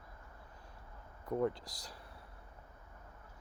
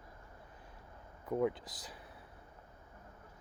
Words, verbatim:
Gorgeous.